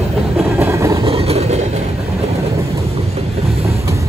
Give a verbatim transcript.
(no speech)